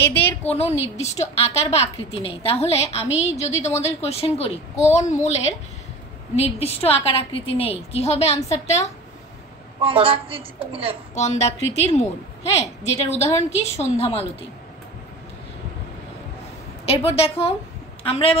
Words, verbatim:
এদের কোনো নির্দিষ্ট আকার বা আকৃতি নেই। তাহলে আমি যদি তোমাদের কোশ্চেন করি কোন মূলের নির্দিষ্ট আকার আকৃতি নেই, কি হবে আনসারটা? কন্দাকৃতির মূল। হ্যাঁ, যেটার উদাহরণ কি? সন্ধ্যা মালতী। এরপর দেখো আমরা